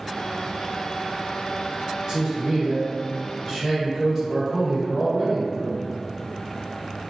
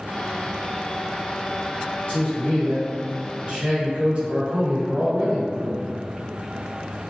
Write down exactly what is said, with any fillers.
Seems to me that the shaggy coats of our ponies are all ready.